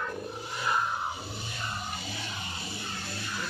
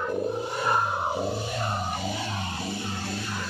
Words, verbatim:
(no speech)